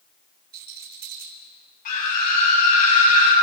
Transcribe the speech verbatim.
(no speech)